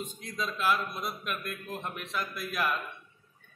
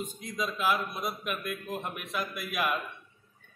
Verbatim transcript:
उसकी दरकार मदद करने को हमेशा तैयार।